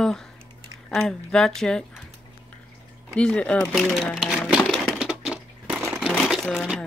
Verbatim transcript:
Uh, I have Vatchek. These are uh, Bailey I have. I have, uh, I have